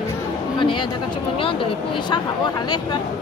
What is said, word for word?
อันนี้เดี๋ยวก็จะมาย้อนโดยผู้อิชาเขาว่าหาเล็กไป